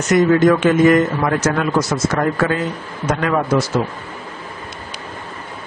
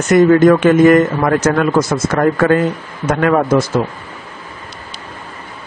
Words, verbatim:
इसी वीडियो के लिए हमारे चैनल को सब्सक्राइब करें। धन्यवाद दोस्तों।